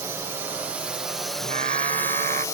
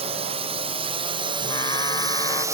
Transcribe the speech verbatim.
(no speech)